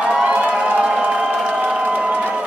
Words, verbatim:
(no speech)